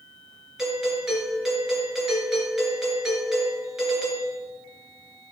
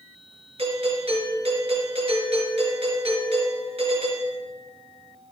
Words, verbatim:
(no speech)